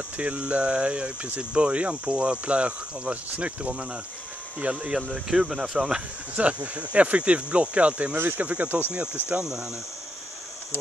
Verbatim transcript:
till eh, i princip början på playa. Vad snyggt det var med den här el, elkuben här framme. Så effektivt blocka allting, men vi ska försöka ta oss ner till stranden här nu.